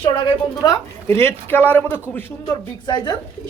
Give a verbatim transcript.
টাকায় বন্ধুরা রেড কালারের মধ্যে খুবই সুন্দর বিগ সাইজের